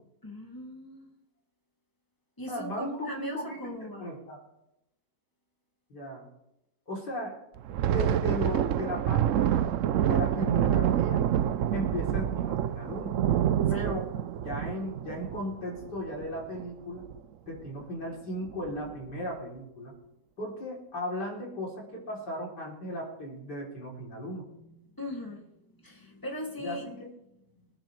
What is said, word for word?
Hum. Nah, Isso baru como tuh Cameu Socombo, Mbak. Ya, o sea, desde lo de la parte creativa también empieza el Tino Final uno, Sí. pero ya en, ya en contexto ya de la película, Destino Final cinco es la primera película, porque hablan de cosas que pasaron antes de, la, de Destino Final uno. Ujú. Pero Ya así sí, que,